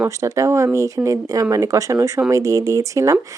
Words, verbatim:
মশলাটাও আমি এখানে মানে কষানোর সময় দিয়ে দিয়েছিলাম।